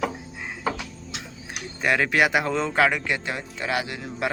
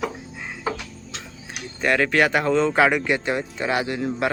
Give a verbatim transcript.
तर रेपी आता हळूहळू काढून घेतो. तर अजून बरं